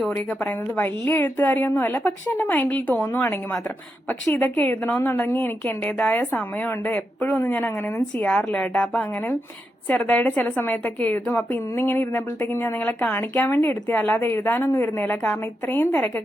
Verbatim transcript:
സ്റ്റോറിയൊക്കെ പറയുന്നത് വലിയ എഴുത്തുകാരിയൊന്നും അല്ല, പക്ഷെ എൻ്റെ മൈൻഡിൽ തോന്നുവാണെങ്കിൽ മാത്രം. പക്ഷെ ഇതൊക്കെ എഴുതണമെന്നുണ്ടെങ്കിൽ എനിക്ക് എൻ്റെതായ സമയമുണ്ട്. എപ്പോഴും ഒന്നും ഞാൻ അങ്ങനെയൊന്നും ചെയ്യാറില്ല കേട്ടോ. അപ്പൊ അങ്ങനെ ചെറുതായിട്ട് ചില സമയത്തൊക്കെ എഴുതും. അപ്പൊ ഇന്നിങ്ങനെ ഇരുന്നപ്പോഴത്തേക്കും ഞാൻ നിങ്ങളെ കാണിക്കാൻ വേണ്ടി എടുത്തേ, അല്ലാതെ എഴുതാനൊന്നും ഇരുന്നില്ല. കാരണം ഇത്രയും തിരക്കൊക്കെ